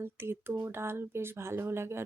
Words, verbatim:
তেতো ডাল বেশ ভালোও লাগে আর